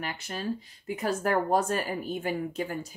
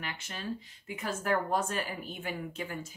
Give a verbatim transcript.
connection because there wasn't an even give and take.